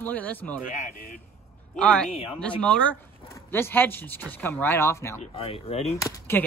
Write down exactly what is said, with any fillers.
Look at this motor. Yeah, dude. What All do you right, mean? I'm this like... motor, this head should just come right off now. All right, ready? Kick it.